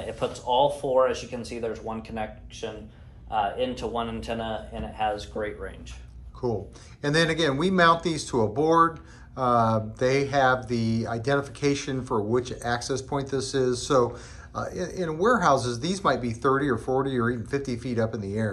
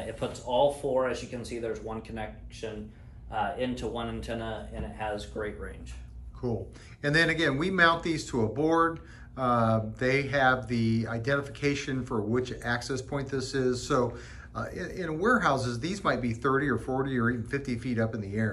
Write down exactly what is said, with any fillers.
It puts all four, as you can see, there's one connection uh, into one antenna, and it has great range. Cool. And then again, we mount these to a board. Uh, they have the identification for which access point this is. So uh, in, in warehouses, these might be thirty or forty or even fifty feet up in the air.